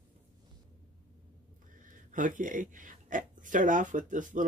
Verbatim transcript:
Okay, start off with this little